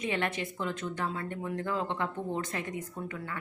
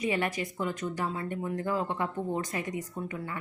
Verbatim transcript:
ఎలా చేసుకోవాలో చూద్దామండి. ముందుగా ఒక కప్పు ఓట్స్ అయితే తీసుకుంటున్నాను.